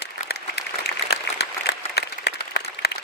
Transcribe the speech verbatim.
(no speech)